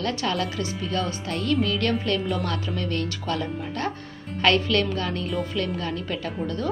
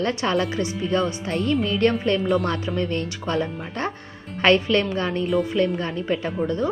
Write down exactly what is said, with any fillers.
వల్ల చాలా క్రిస్పీగా వస్తాయి. మీడియం ఫ్లేమ్లో మాత్రమే వేయించుకోవాలన్నమాట. హై ఫ్లేమ్ కానీ లో ఫ్లేమ్ కానీ పెట్టకూడదు.